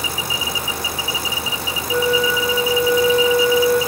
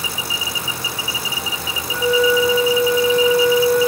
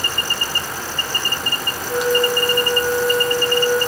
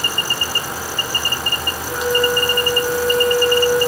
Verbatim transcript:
(no speech)